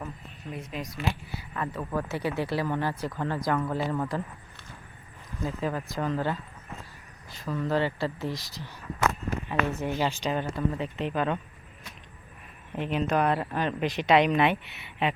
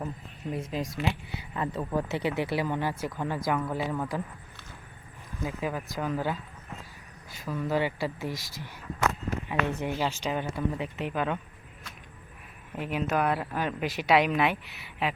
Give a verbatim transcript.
মিশমিশমে, আর উপর থেকে দেখলে মনে হচ্ছে ঘন জঙ্গলের মতন। দেখতে পাচ্ছ বন্ধুরা, সুন্দর একটা দৃষ্টি। আর এই যে গাছটা এবারে তোমরা দেখতেই পারো। এই কিন্তু আর বেশি টাইম নাই,